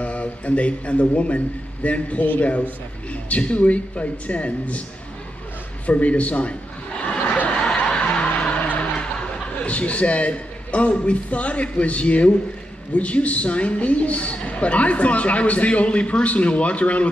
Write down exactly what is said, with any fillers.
Uh, and they and the woman then pulled out two eight by tens for me to sign. She said, "Oh, we thought it was you. Would you sign these?" But I thought I was the only person who walked around with